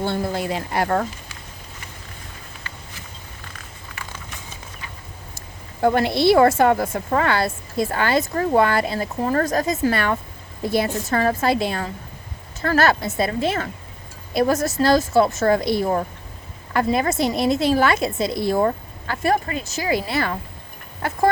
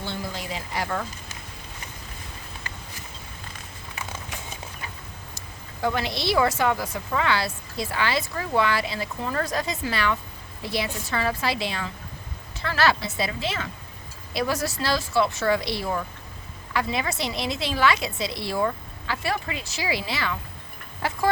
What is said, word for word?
Lumily than ever. But when Eeyore saw the surprise, his eyes grew wide and the corners of his mouth began to turn upside down. Turn up instead of down. It was a snow sculpture of Eeyore. "I've never seen anything like it," said Eeyore. "I feel pretty cheery now." "Of course